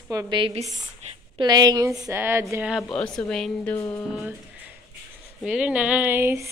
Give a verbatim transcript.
for babies playing inside. They have also windows. Very nice.